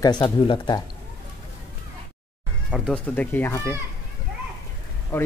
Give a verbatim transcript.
कैसा व्यू लगता है। और दोस्तों देखिए यहाँ पे, और